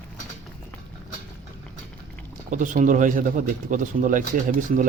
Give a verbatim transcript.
কত সুন্দর হয়েছে দেখো, দেখতে কত সুন্দর লাগছে, হেভি সুন্দর।